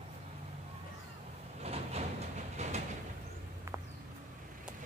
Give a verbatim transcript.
(no speech)